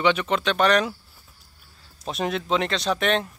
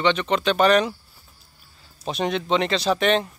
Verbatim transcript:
যোগাযোগ করতে পারেন প্রসেনজিৎ বণিকের সাথে।